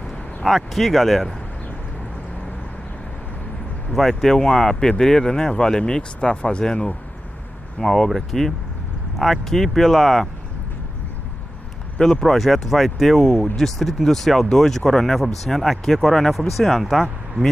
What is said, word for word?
Aqui, galera, vai ter uma pedreira, né? Valemix está fazendo uma obra aqui. Aqui pela pelo projeto vai ter o Distrito Industrial dois de Coronel Fabriciano. Aqui é Coronel Fabriciano, tá?